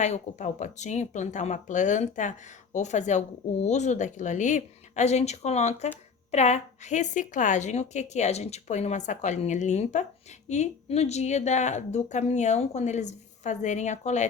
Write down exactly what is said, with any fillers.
vai ocupar o potinho, plantar uma planta ou fazer o uso daquilo ali, a gente coloca para reciclagem. O que que é? A gente põe numa sacolinha limpa e no dia da, do caminhão, quando eles fazerem a coleta,